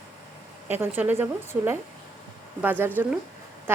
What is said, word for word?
এখন চলে যাব চুলায় ভাজার জন্য।